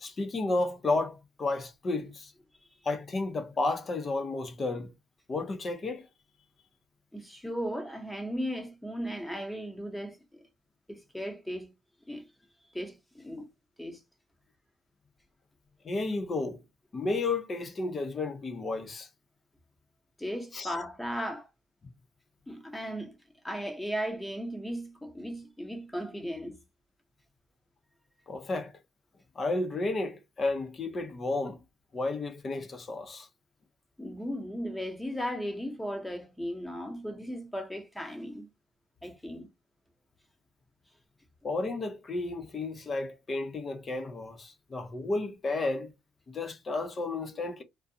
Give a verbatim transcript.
Speaking of plot twist twists, I think the pasta is almost done. Want to check it? Sure, hand me a spoon and I will do the s- scared taste. eh, taste. taste. Here you go. May your tasting judgment be voice. Taste pasta and I, A I didn't with, with, with confidence. Perfect. I'll drain it and keep it warm while we finish the sauce. Good. The veggies are ready for the cream now, so this is perfect timing, I think. Pouring the cream feels like painting a canvas. The whole pan just transforms instantly.